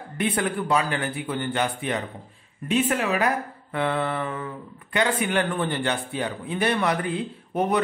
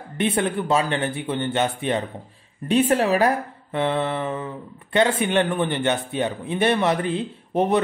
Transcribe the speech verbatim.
டீசலுக்கு bond energy கொஞ்சம் ஜாஸ்தியாக இருக்கும். டீசலை விட கெரசினில் இன்னும் கொஞ்சம் ஜாஸ்தியாக இருக்கும். இதே மாதிரி ஒவ்வொரு